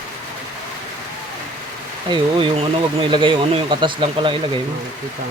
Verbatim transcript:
Ay, oo, yung ano, wag mo ilagay yung ano, yung katas lang pala ilagay mo.